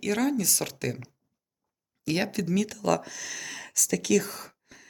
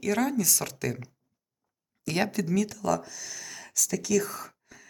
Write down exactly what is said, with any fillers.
і ранні сорти. Я б відмітила з таких